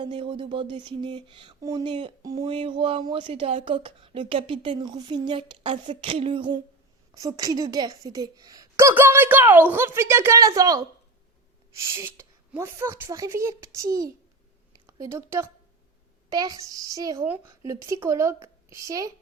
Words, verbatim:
Un héros de bande dessinée. Mon, é mon héros à moi, c'était un coq, le capitaine Rouffignac, un sacré luron. Son cri de guerre, c'était « Cocorico, Rouffignac à l'assaut !» Chut, moins fort, tu vas réveiller le petit. Le docteur Percheron, le psychologue chez